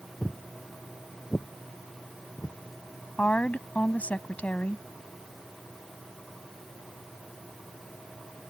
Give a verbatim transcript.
Hard on the secretary.